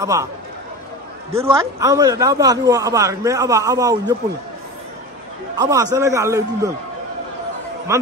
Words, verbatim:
Aba. Déet waay. Ama ne daa baax di woo Aba rek mais Aba Aba wu ñëpp la Aba Sénégal lay dundal.